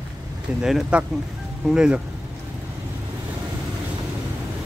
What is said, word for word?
Trên đấy nữa tắc không lên được.